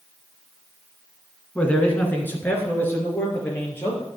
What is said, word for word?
For there is nothing superfluous in the work of an angel,